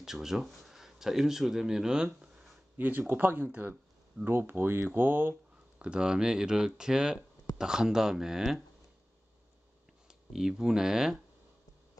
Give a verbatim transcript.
그죠? 자, 이런 식으로 되면은 이게 지금 곱하기 형태로 보이고, 그 다음에 이렇게 딱 한 다음에 이분의